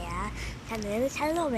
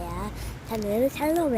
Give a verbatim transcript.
channel 샬롬의